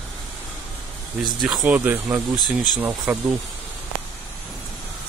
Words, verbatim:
Вездеходы на гусеничном ходу.